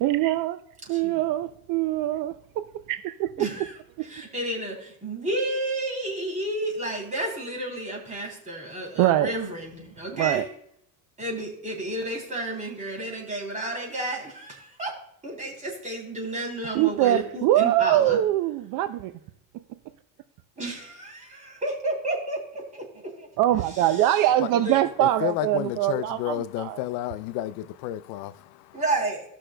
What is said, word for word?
Yeah, yeah, yeah. And then the like that's literally a pastor, a, a right. reverend, okay? Right. And the, at the end of their sermon, girl, they done gave it all they got. They just can't do nothing no more with it and holler. Wobbly. Oh my God, y'all got the best part. I feel like when the church girls done fell out and you got to get the prayer cloth. Right.